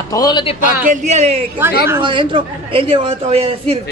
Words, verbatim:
Todo lo que pasa. Aquel día de que estábamos adentro, él llegó a todavía a decir...